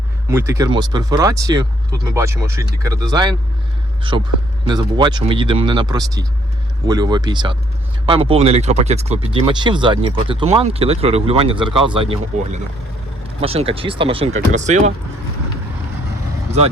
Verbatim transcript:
Мультикермо з перфорацією. Тут ми бачимо шильдик Екодизайн, щоб не забувати, що ми їдемо не на простій Volvo ві п'ятдесят. Маємо повний електропакет склопідіймачів, задні протитуманки, електрорегулювання дзеркал заднього огляду. Машинка чиста, машинка красива.